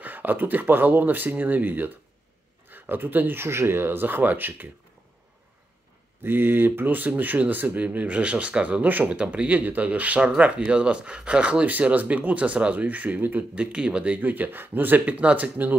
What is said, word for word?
А тут их поголовно все ненавидят. А тут они чужие, захватчики. И плюс им еще и насыпали, им же рассказывают, ну что вы там приедете, шарахните от вас, хохлы все разбегутся сразу, и все, и вы тут до Киева дойдете, ну за пятнадцать минут.